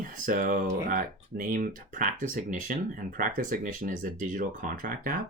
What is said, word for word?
So okay. uh, named Practice Ignition, and Practice Ignition is a digital contract app